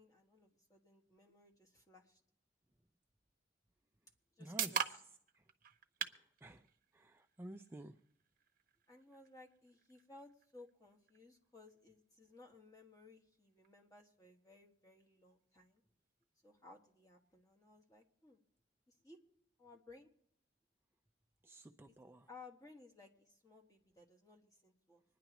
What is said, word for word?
and all of a sudden the memory just flashed. Just Nice. Amazing. And he was like, he, he felt so confused because it is not a memory he remembers for a very, very long time. So how did it happen? And I was like, hmm, you see, our brain, it, Superpower. our brain is like a small baby that does not listen to us.